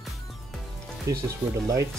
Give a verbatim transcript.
This is where the light